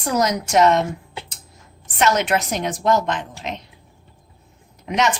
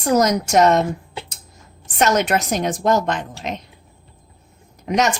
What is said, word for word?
Excellent um, salad dressing as well, by the way. And that's